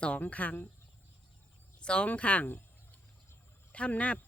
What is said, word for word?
สองครั้งสองครั้งทำหน้า